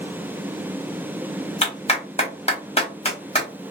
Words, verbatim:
(no speech)